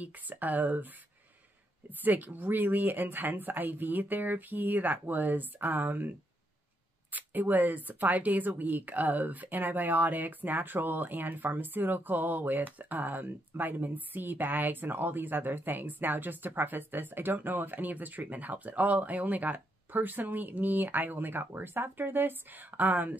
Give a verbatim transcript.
weeks of it's like really intense I V therapy that was, um, it was five days a week of antibiotics, natural and pharmaceutical, with um, vitamin C bags and all these other things. Now, just to preface this, I don't know if any of this treatment helps at all. I only got, personally, me, I only got worse after this. Um,